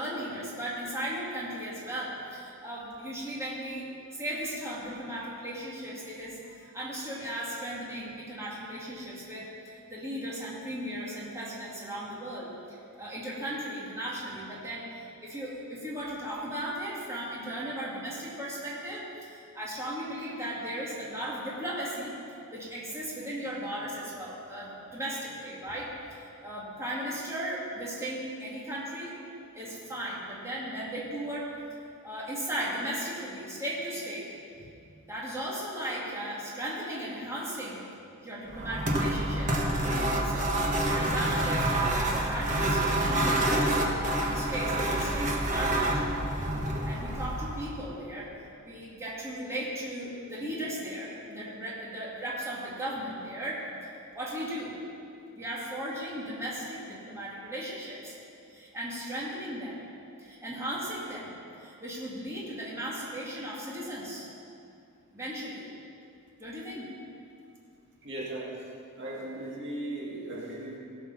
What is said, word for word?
world leaders, but inside your country as well. Uh, usually when we say this term, diplomatic relationships, it is understood as strengthening international relationships with the leaders and premiers and presidents around the world, uh, inter-country, internationally. But then if you, if you want to talk about it from internal or domestic perspective, I strongly believe that there is a lot of diplomacy which exists within your borders as well, uh, domestically, right? Uh, Prime Minister visiting any country is fine, but then when they tour uh, inside, domestically, state to state, that is also like uh, strengthening and enhancing your diplomatic relationships. So, for example, and we talk to people there, we get to relate to the leaders there, the, the reps of the government there. What we do? We are forging domestic diplomatic relationships and strengthening them, enhancing them, which would lead to the emancipation of citizens eventually. Don't you think? Yes, sir. I completely agree.